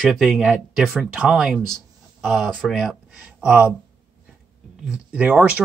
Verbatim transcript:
shipping at different times uh, for A M P. Uh, they are starting